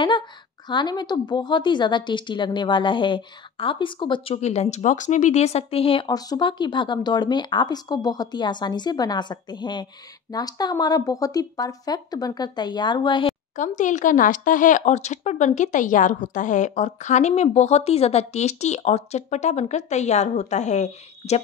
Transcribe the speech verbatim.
है ना। खाने में तो बहुत ही ज़्यादा टेस्टी लगने वाला है। आप इसको बच्चों के लंच बॉक्स में भी दे सकते हैं और सुबह की भागम दौड़ में आप इसको बहुत ही आसानी से बना सकते हैं। नाश्ता हमारा बहुत ही परफेक्ट बनकर तैयार हुआ है। कम तेल का नाश्ता है और झटपट बनके तैयार होता है और खाने में बहुत ही ज़्यादा टेस्टी और चटपटा बनकर तैयार होता है। जब